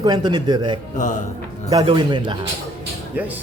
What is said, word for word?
Kwento ni Direk, uh, gagawin mo yung lahat. Yes.